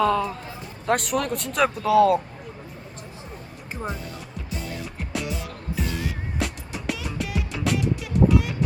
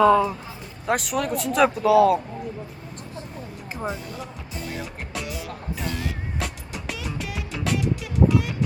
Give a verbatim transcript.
아, 날씨 좋으니까 진짜 예쁘다. 이렇게 봐야 되나?